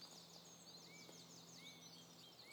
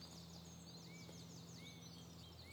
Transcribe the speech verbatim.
(no speech)